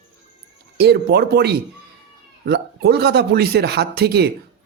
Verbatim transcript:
এর পরপরই কলকাতা পুলিশের হাত থেকে